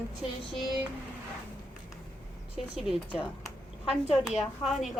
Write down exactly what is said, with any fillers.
칠십, 칠십일 점. 한 절이야. 하은이가